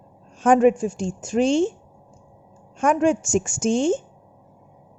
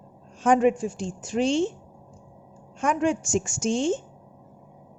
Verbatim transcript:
one hundred fifty-three, one hundred sixty,